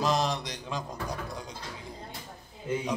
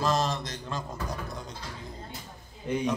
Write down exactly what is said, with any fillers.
Ma del gran contacto avec lui.